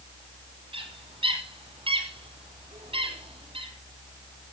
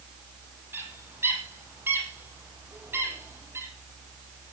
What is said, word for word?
(no speech)